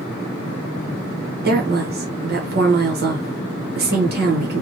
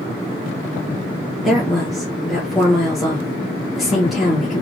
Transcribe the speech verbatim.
There it was, about four miles off, the same town we